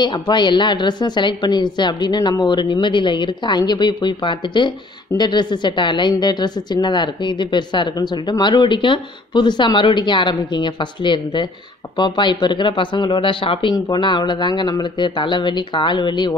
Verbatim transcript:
அப்பா எல்லா ட்ரெஸ்ஸும் செலக்ட் பண்ணிடுச்சு அப்படின்னு நம்ம ஒரு நிம்மதியில் இருக்க அங்கே போய் போய் பார்த்துட்டு இந்த ட்ரெஸ்ஸு செட் ஆகலை, இந்த ட்ரெஸ்ஸு சின்னதாக இருக்குது, இது பெருசாக இருக்குதுன்னு சொல்லிட்டு மறுபடிக்கும் புதுசாக மறுபடிக்கும் ஆரம்பிக்கிங்க ஃபஸ்ட்லேருந்து. அப்பாப்பா இப்போ இருக்கிற பசங்களோட ஷாப்பிங் போனால் அவ்வளோதாங்க, நம்மளுக்கு தலைவலி கால் வலி